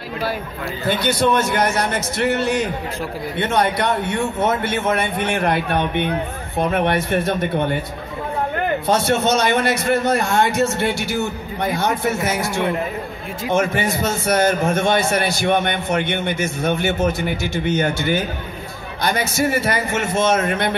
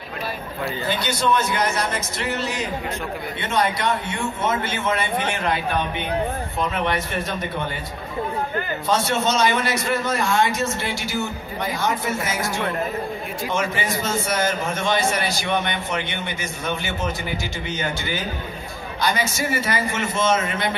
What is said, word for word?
Thank you so much, guys. I'm extremely, you know, I can't, you won't believe what I'm feeling right now, being former vice president of the college. First of all, I want to express my heartiest gratitude, my heartfelt thanks to our principal sir, Bhardwaj sir and Shiva ma'am for giving me this lovely opportunity to be here today. I'm extremely thankful for remembering